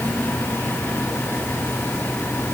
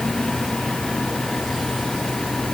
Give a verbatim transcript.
(no speech)